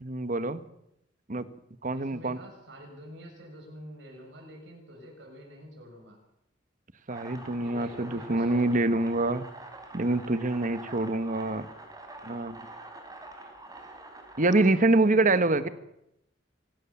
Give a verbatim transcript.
हम्म, बोलो। मतलब कौन से इसने कौन। कहा सारी दुनिया से दुश्मनी ले लूंगा लेकिन तुझे कभी नहीं छोड़ूंगा। सारी दुनिया से दुश्मनी ले लूंगा लेकिन तुझे नहीं छोड़ूंगा। हाँ। ये अभी रिसेंट मूवी का डायलॉग है क्या?